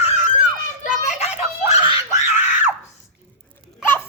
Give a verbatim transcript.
Lamig na ng fuck! The